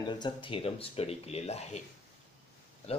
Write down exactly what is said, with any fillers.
अँगलचा theorem study केलेला आहे.